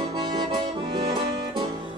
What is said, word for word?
(no speech)